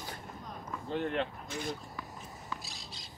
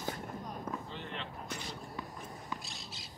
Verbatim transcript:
Böyle yak. Böyle.